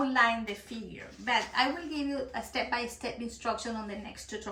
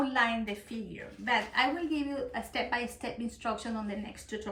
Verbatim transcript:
outline the figure, but I will give you a step-by-step instruction on the next tutorial.